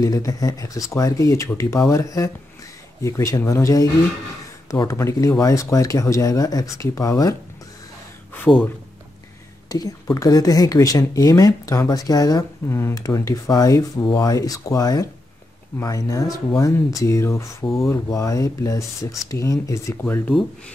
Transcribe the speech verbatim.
ले लेते हैं एक्स स्क्वायर के, ये छोटी पावर है, ये इक्वेशन वन हो जाएगी। तो ऑटोमेटिकली वाई स्क्वायर क्या हो जाएगा, एक्स की पावर फोर। ठीक है, पुट कर देते हैं इक्वेशन ए में। तो हमारे पास क्या आएगा, twenty five Y square minus one zero four Y plus sixteen is equal to